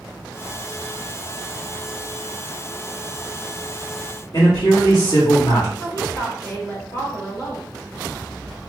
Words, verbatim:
In a purely civil matter.